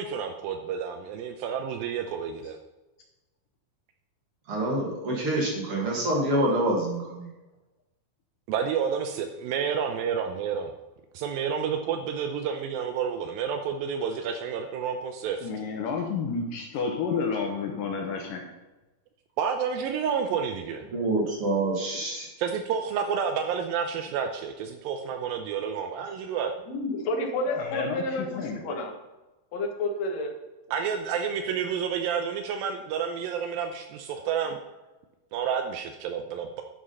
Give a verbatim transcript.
میتونم کد بدم، یعنی فقط روز یکو بگیره. الان اوکیش میکنیم و سال دیگه بالا باز میکنیم. ولی آدم سه مهران مهران مهران اصلا مهران بده کد بده روزم میگم این کارو بکنه. مهران کد بده بازی قشنگ براتون ران کن صفر. مهران دیکتاتور ران میکنه قشنگ. باید همینجوری ران کنی دیگه. کسی تخم نکنه بغلش نقشش رد شه، کسی تخم نکنه دیالوگ هم همینجوری باید. سوری خودت کد بده من میکنم. خودت کد بده. اگه اگه میتونی روزو بگردونی، چون من دارم یه دقیقه میرم دوست دخترم ناراحت میشه کلاب بلاب